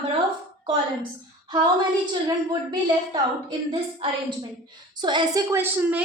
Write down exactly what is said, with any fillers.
number of columns. How many children would be left out in this arrangement? So ऐसे question में